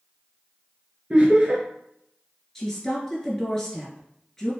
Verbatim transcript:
She stopped at the doorstep, drew